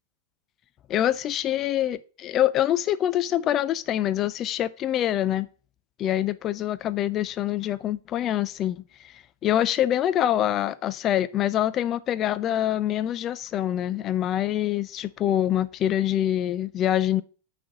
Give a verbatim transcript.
Eu assisti. Eu, eu não sei quantas temporadas tem, mas eu assisti a primeira, né? E aí depois eu acabei deixando de acompanhar, assim. E eu achei bem legal a, a série, mas ela tem uma pegada menos de ação, né? É mais tipo uma pira de viagem.